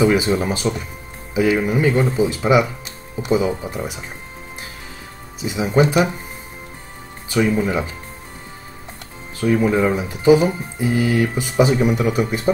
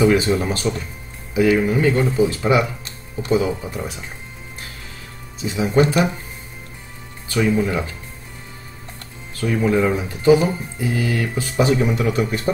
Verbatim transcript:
Esta hubiera sido la más obvia. Allí hay un enemigo, le puedo disparar o puedo atravesarlo. Si se dan cuenta, soy invulnerable. Soy invulnerable ante todo y pues básicamente no tengo que disparar.